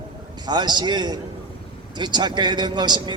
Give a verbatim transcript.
다시 되찾게 된 것입니다.